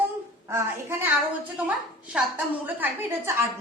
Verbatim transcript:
এখানে আরো হচ্ছে তোমার সাতটা মৌল থাকবে, এটা হচ্ছে আট